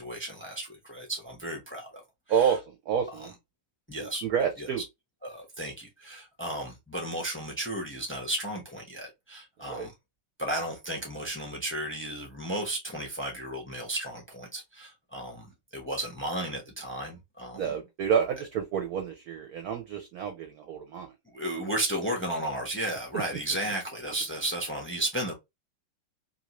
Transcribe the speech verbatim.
graduation last week, right? So I'm very proud of Awesome, awesome. him. Um, yes, Congrats too. yes, uh, thank you. Um, but emotional maturity is not a strong point yet. Right. Um, but I don't think emotional maturity is most twenty-five year old male strong points. Um, it wasn't mine at the time. Um, No, dude, I, I just turned forty-one this year, and I'm just now getting a hold of mine. w- we're still working on ours. Yeah, right. Exactly. That's that's that's what I'm. You spend the